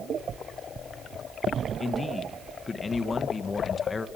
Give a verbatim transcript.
Indeed, could anyone be more entirely